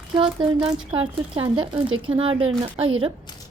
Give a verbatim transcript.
Kağıtlarından çıkartırken de önce kenarlarını ayırıp